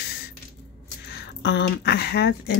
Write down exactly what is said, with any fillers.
Um, I have an